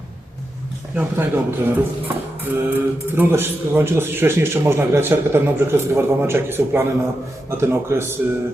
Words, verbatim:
Ja mam pytanie do obu trenerów. Runda się skończy dosyć wcześnie, jeszcze można grać. Siarka Tarnobrzeg rozgrywa dwa mecze. Jakie są plany na, na ten okres?